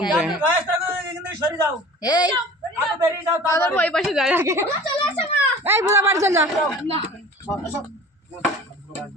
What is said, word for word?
ওই পাশে যায় আগে এই বুঝা পারছেন না